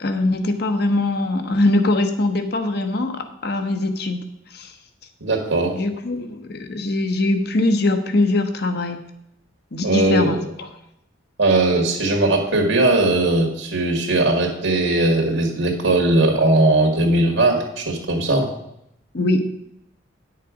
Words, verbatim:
heu, n'était pas vraiment ne correspondait pas vraiment à à mes études. D'accord. Du coup, heu, j'ai j'ai eu plusieurs, plusieurs travails di différents. Euh, euh, si je me rappelle bien, euh, tu, tu as arrêté euh, l'é- l'école en deux mille vingt, quelque chose comme ça. Oui.